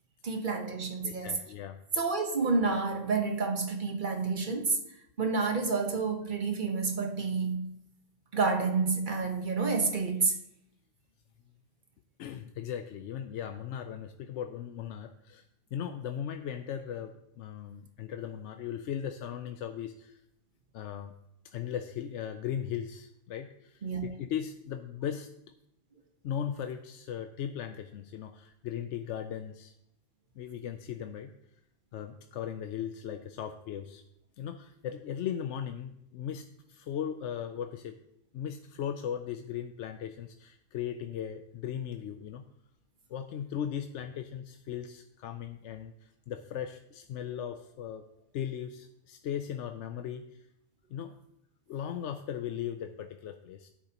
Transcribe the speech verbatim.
Tea plantations, yes. Exactly, yeah. So is Munnar when it comes to tea plantations. Munnar is also pretty famous for tea gardens and, you know, estates. Exactly. Even yeah, Munnar. When we speak about Mun- Munnar, you know, the moment we enter uh, um, enter the Munnar, you will feel the surroundings of these uh, endless hill, uh, green hills. Right. Yeah. It, it is the best known for its uh, tea plantations. You know, green tea gardens. We, we can see them, right, uh, covering the hills like a soft waves. You know, ear- early in the morning, mist fall. Uh, what we say, mist floats over these green plantations, creating a dreamy view. You know, walking through these plantations feels calming, and the fresh smell of uh, tea leaves stays in our memory. You know, long after we leave that particular place.